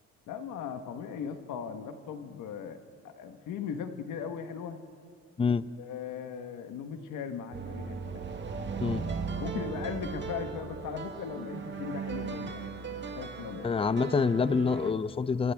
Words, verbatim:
لا ما طبيعي يا اسطى اللابتوب آه، فيه ميزات كتير قوي حلوه. امم. آه، انه بيتشال معاك. امم. ممكن يبقى اقل كفاءه شويه، بس على فكره لو لقيت الدنيا حلوه برضه. شايف انه انا جامد. عامه اللاب اللي اللي قصادي ده